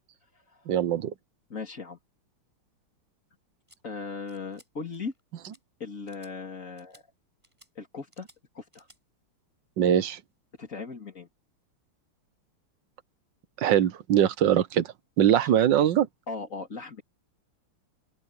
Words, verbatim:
يلا دور. ماشي يا عم. آه قول لي ال الكفتة الكفتة ماشي بتتعمل منين؟ حلو، دي اختيارات كده من اللحمة يعني قصدك؟ اه اه لحم.